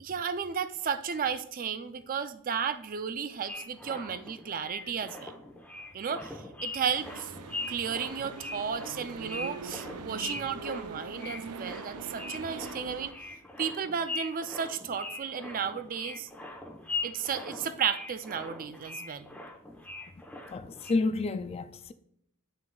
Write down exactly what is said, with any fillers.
Yeah, I mean, that's such a nice thing because that really helps with your mental clarity as well. You know, it helps clearing your thoughts and, you know, washing out your mind as well. That's such a nice thing. I mean, people back then were such thoughtful, and nowadays it's a, it's a practice nowadays as well. Absolutely agree. Absolutely.